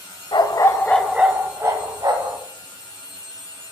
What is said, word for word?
(no speech)